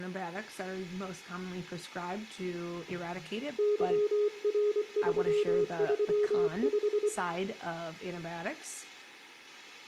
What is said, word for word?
Antibiotics are most commonly prescribed to eradicate it, but I want to share the, the con side of antibiotics.